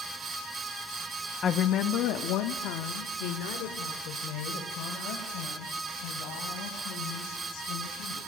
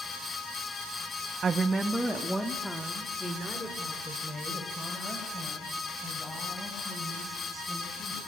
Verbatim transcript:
I remember at one time a night attack was made upon our camp and all police discontinued.